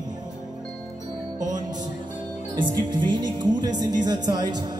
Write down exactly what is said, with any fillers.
Und es gibt wenig Gutes in dieser Zeit.